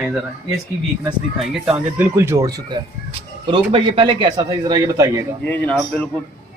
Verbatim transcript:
जरा ये इसकी वीकनेस दिखाएंगे, टांगे बिल्कुल जोड़ चुका है। फरूक भाई ये पहले कैसा था जरा ये बताइएगा। ये जनाब बिल्कुल